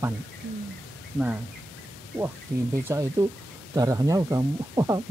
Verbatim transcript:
Nah, wah di becak itu darahnya udah wah,